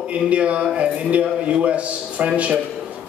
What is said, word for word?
India and India U S friendship